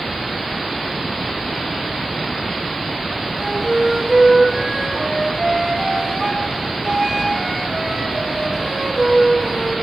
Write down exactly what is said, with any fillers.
(no speech)